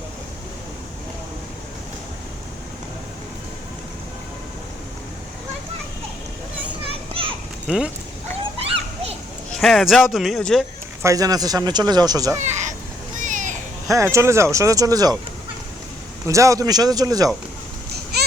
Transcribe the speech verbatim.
হুম হ্যাঁ যাও তুমি, ওই যে ফাইজান আছে সামনে, চলে যাও সোজা। হ্যাঁ চলে যাও, সোজা চলে যাও, যাও তুমি সোজা চলে যাও।